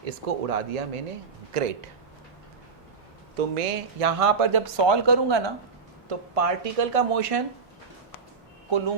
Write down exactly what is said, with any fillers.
इसको उड़ा दिया मैंने, ग्रेट। तो मैं यहाँ पर जब सॉल्व करूँगा ना तो पार्टिकल का मोशन को लूँगा